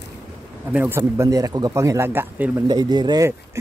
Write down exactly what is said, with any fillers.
Abi og sa bandera ko gapang ilaga, pil banday dire.